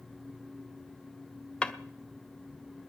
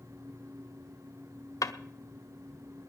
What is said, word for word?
(no speech)